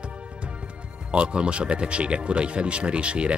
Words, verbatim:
Alkalmas a betegségek korai felismerésére,